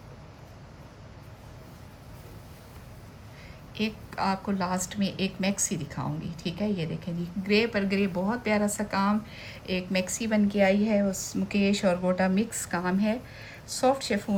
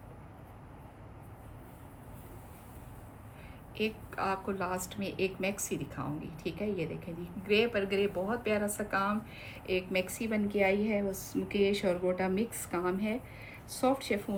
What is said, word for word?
एक आपको लास्ट में एक मैक्सी दिखाऊंगी, ठीक है। ये देखें जी, ग्रे पर ग्रे बहुत प्यारा सा काम, एक मैक्सी बन के आई है, उस मुकेश और गोटा मिक्स काम है, सॉफ्ट शिफॉन